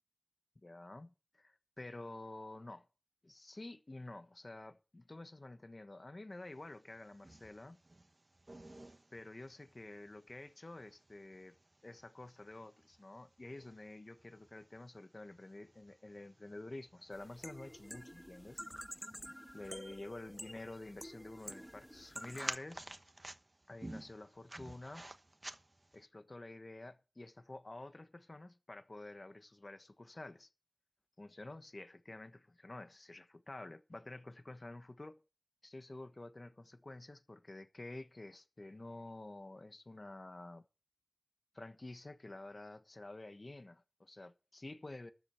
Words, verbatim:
Ya, pero no, sí y no, o sea, tú me estás malentendiendo. A mí me da igual lo que haga la Marcela, pero yo sé que lo que ha hecho este, es a costa de otros, ¿no? Y ahí es donde yo quiero tocar el tema sobre todo el, emprendi- el, el emprendedurismo. O sea, la Marcela no ha hecho mucho, ¿entiendes? Le llegó el dinero de inversión de uno de parte de sus familiares, ahí nació la fortuna, explotó la idea y estafó a otras personas para poder abrir sus varias sucursales. ¿Funcionó? Sí, efectivamente funcionó, es irrefutable. ¿Va a tener consecuencias en un futuro? Estoy seguro que va a tener consecuencias porque The Cake este, no es una franquicia que la verdad se la vea llena. O sea, sí puede